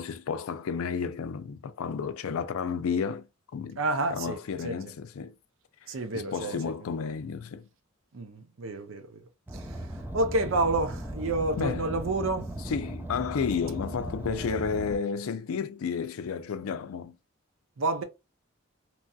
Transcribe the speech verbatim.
si sposta anche meglio che non- da quando c'è la tranvia, come Ah, ah, chiamano a sì, sì, sì. Firenze, sì. Sì, è Ti vero, c'è, sposti sì. molto meglio, sì. Mm, vero, vero, vero. Ok Paolo, io torno al Bene, lavoro. sì, anche io, mi ha fatto piacere sentirti e ci riaggiorniamo. Va bene.